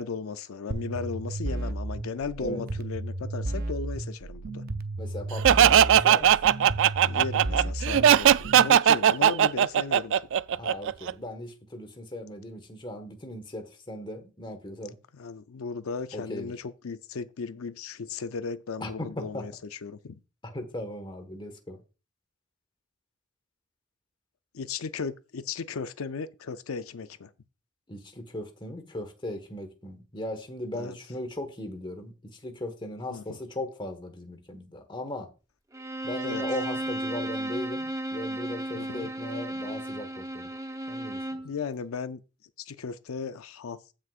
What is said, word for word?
dolması var. Ben biber dolması yemem ama genel dolma evet. türlerini katarsak dolmayı seçerim burada. Mesela patlıcan. Yerim mesela. Bunları biber sevmiyorum. Ha okey. Ben hiçbir türlüsünü sevmediğim için şu an bütün inisiyatif sende. Ne yapıyorsan. Yani burada kendimde okay. çok yüksek bir güç hissederek ben burada dolmayı seçiyorum. Tamam abi, let's go. İçli kö içli köfte mi, köfte ekmek mi? İçli köfte mi, köfte ekmek mi? Ya şimdi ben evet. şunu çok iyi biliyorum. İçli köftenin hastası çok fazla bizim ülkemizde. Ama ben de o hastacılardan değilim. Ve burada köfte ekmeğe daha sıcak bakıyorum. Yani ben içli köfte has